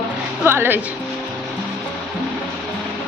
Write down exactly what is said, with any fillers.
ভালো হয়েছে।